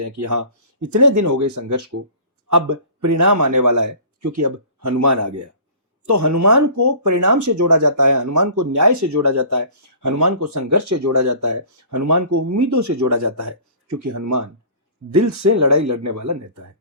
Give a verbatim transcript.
हैं कि हाँ, इतने दिन हो गए संघर्ष को, अब परिणाम आने वाला है क्योंकि अब हनुमान आ गया। तो हनुमान को परिणाम से जोड़ा जाता है, हनुमान को न्याय से जोड़ा जाता है, हनुमान को संघर्ष से जोड़ा जाता है, हनुमान को उम्मीदों से जोड़ा जाता है, क्योंकि हनुमान दिल से लड़ाई लड़ने वाला नेता है।